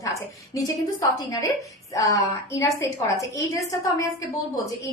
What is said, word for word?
আছে। নিচে কিন্তু সফট ইনারের ইনার সেট করা আছে। এই ড্রেসটা তো আমি আজকে বলবো যে